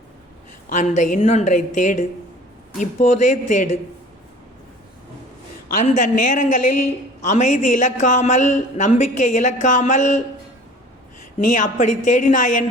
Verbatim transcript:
அந்த இன்னொன்றை தேடு, இப்போதே தேடு. அந்த நேரங்களில் அமைதி இழக்காமல், நம்பிக்கை இழக்காமல் நீ அப்படி தேடினாய்